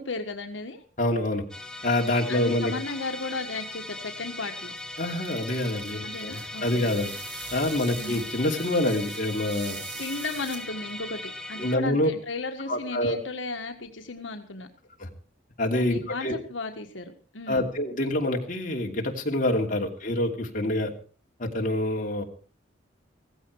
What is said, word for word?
పేరు కదండీ అది. అవును. అవును. ఆహ్, దాంట్లో అది మనకి తమన్నా గారు గూడా యాక్ట్ చేశారు సెకండ్ పార్ట్‌లో. అహా! అది గాదండి. అదేనా? అది ఓకే. గాదు. ఆ! మనకి హ్మ్. చిన్న సినిమానది. మా 'కింగ్డమ్' అని ఉంటుంది ఇంకొకటి. అది కూడా 'కింగ్డమ్‌ను' అంతే. ట్రైలర్ చూసి తర్వాత నేనేంటోలే ఆ! పిచ్చి సినిమా అనుకున్నా. అదే కానీ ఇంకోటి కాన్సెప్ట్ బా తీశారు. ఆ! హ్మ్. దీ దీంట్లో మనకి 'గెటప్ శ్రీను' గారుంటారు. హీరోకి ఫ్రెండ్‌గా. అతను